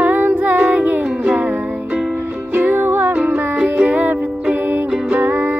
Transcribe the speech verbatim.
I'm dying high. You are my everything, my